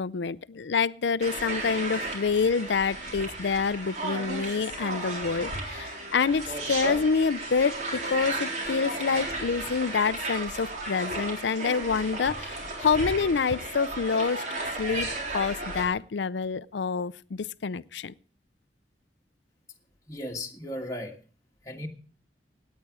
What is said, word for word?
Moment. Like there is some kind of veil that is there between me and the world. And it scares me a bit because it feels like losing that sense of presence. And I wonder how many nights of lost sleep cause that level of disconnection. Yes, you are right. And it